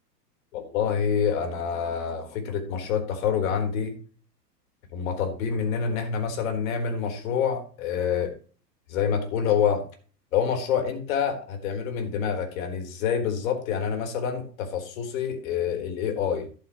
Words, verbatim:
والله انا فكره مشروع التخرج عندي هم طالبين مننا ان احنا مثلا نعمل مشروع، آه، زي ما تقول هو لو مشروع انت هتعمله من دماغك. يعني ازاي بالظبط؟ يعني انا مثلا تخصصي الاي اي،